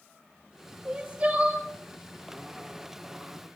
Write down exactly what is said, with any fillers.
(no speech)